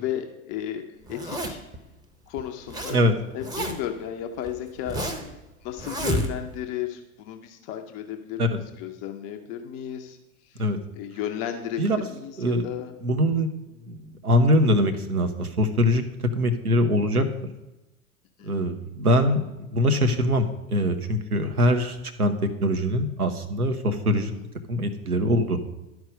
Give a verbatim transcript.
ve e, etik konusunda evet. e, bilmiyorum yani yapay zeka nasıl yönlendirir, bunu biz takip edebilir miyiz, evet. gözlemleyebilir miyiz, evet. e, yönlendirebilir Biraz, miyiz ya da... E, bunun anlıyorum ne demek istediğini aslında, sosyolojik bir takım etkileri olacaktır. E, ben buna şaşırmam e, çünkü her çıkan teknolojinin aslında sosyolojik bir takım etkileri oldu.